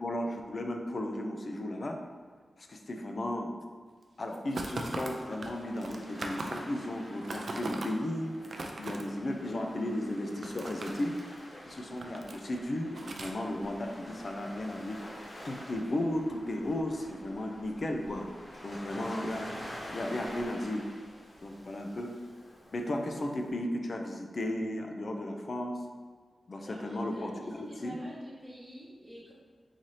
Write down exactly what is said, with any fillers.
Bon, alors, je voulais même prolonger mon séjour là-bas, parce que c'était vraiment... Alors, ils se sont vraiment mis dans notre évolution, ils ont montré le pays, il y a des immeubles qu'ils ont appelés des investisseurs asiatiques, ils se sont mis à procéder, vraiment le mandat qui ça n'a rien à dire. Tout est beau, tout est rose, c'est vraiment nickel, quoi. Donc, vraiment, il n'y a, a, a rien à dire. Donc, voilà un peu. Mais toi, quels sont tes pays que tu as visités en dehors de la France? Bon, certainement le Portugal aussi.